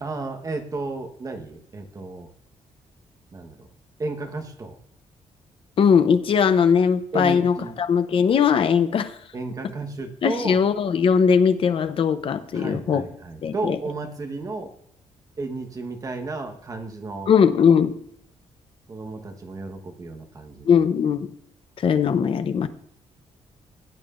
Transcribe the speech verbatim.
ああ、えっと、何えっと、なんだろう。演歌歌手とうん、一応あの年配の演、方向けには演歌演歌歌手歌手と、を呼んでみてはどうかといはいはいう方はい。と、お性で。祭りの縁日みたいな感じのうんうん。子供たちも喜ぶような感じうで。んうん。そういうのもやります。